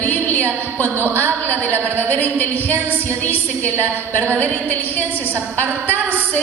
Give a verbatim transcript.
La Biblia, cuando habla de la verdadera inteligencia, dice que la verdadera inteligencia es apartarse